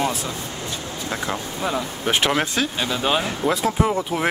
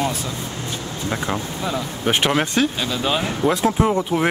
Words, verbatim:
À ça. D'accord. Voilà. Bah, je te remercie. Et ben de rien. Où est-ce qu'on peut retrouver